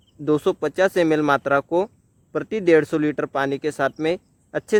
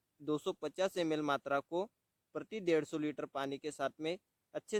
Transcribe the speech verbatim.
दो सौ पचास एम एल मात्रा को प्रति डेढ़ सौ लीटर पानी के साथ में अच्छे